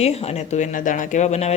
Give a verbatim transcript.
અને તુવેરના દાણા કેવા બનાવ્યા